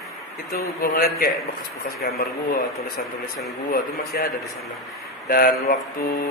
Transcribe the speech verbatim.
itu gue ngeliat kayak bekas-bekas gambar gue, tulisan-tulisan gue tuh masih ada di sana. Dan waktu